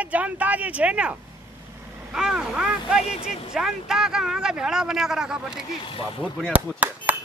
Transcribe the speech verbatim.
जनता जी छे ना हाँ हाँ कई चीज जनता का आगे भेड़ा बना कर रखा पड़ती की बहुत बढ़िया सोच है।